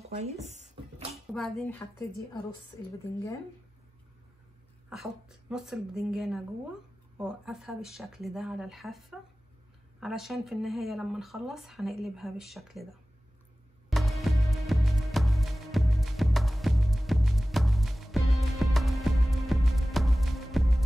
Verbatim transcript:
كويس. وبعدين هبتدي ارص البدنجان، هحط نص البدنجانه جوه واوقفها بالشكل ده على الحافه، علشان في النهايه لما نخلص هنقلبها بالشكل ده.